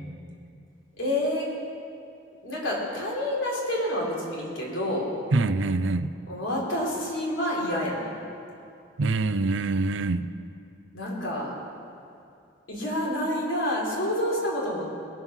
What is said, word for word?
えー、なんか他人がしてるのは別にいいけど、うんうん私は嫌やね。うん。うんうんなんか、いや、ないな。想像したことも